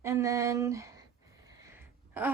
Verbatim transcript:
And then